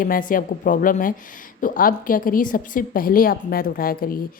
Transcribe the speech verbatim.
में से आपको प्रॉब्लम है तो आप क्या करिए, सबसे पहले आप मैथ उठाया करिए।